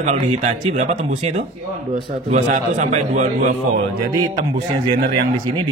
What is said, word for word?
Kalau di Hitachi berapa tembusnya itu? dua puluh satu sampai dua puluh dua volt. Jadi tembusnya Zener yang di sini